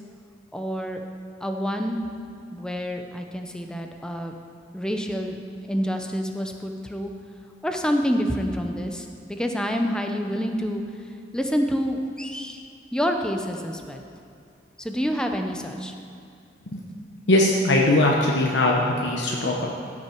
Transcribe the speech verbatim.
or a one where I can say that a racial injustice was put through, or something different from this, because I am highly willing to listen to your cases as well. So, do you have any such? Yes, I do actually have a case to talk about.